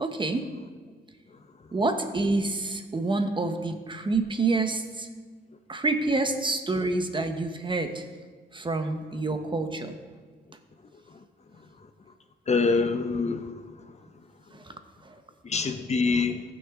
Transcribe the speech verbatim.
Okay, what is one of the creepiest, creepiest stories that you've heard from your culture? Um, it should be.